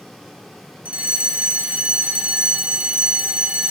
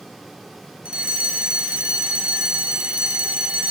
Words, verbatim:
(no speech)